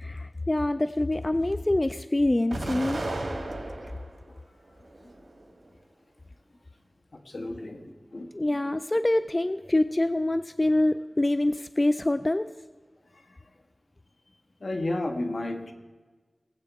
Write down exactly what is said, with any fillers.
Yeah, that will be amazing experience, you know. Yeah, so do you think future humans will live in space hotels? Uh, yeah, we might.